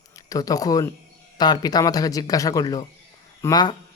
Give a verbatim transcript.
তো তখন তার পিতামাতাকে জিজ্ঞাসা করল, মা